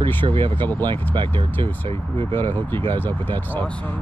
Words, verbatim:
Pretty sure we have a couple blankets back there too, so we'll be able to hook you guys up with that stuff. Awesome.